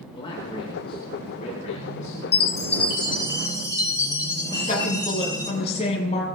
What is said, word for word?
Black rings, red rings. Second bullet from the same mark.